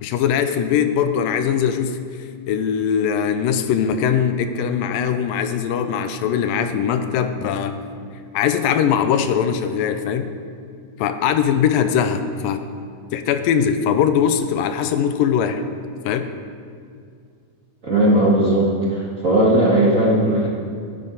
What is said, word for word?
مش هفضل قاعد في البيت برضو، انا عايز انزل اشوف ال- الناس في المكان، ايه الكلام معاهم، عايز انزل اقعد مع الشباب اللي معايا في المكتب، آه، عايز اتعامل مع بشر وانا شغال، فاهم؟ فقعدة البيت هتزهق، فتحتاج تنزل. فبرضه بص تبقى على حسب مود كل واحد، فاهم؟ تمام، اه بالظبط. فهو لا، هي فعلا كل